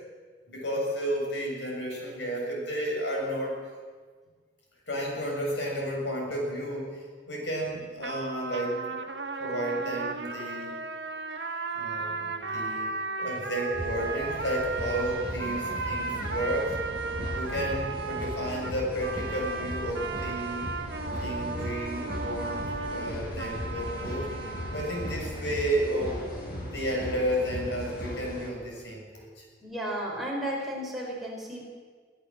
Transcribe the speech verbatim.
because of the generational gap, if they are not trying to understand our point of view, we can uh, like provide them the uh, the exact wordings that how these things work. We can define the practical view of the thing we want uh, them to do. I think this way of the elders and us we can be on the same page. Yeah, and I can say we can see